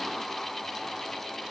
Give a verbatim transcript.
(no speech)